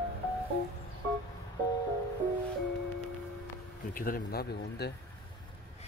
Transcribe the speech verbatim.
기다리면 나비가 온대.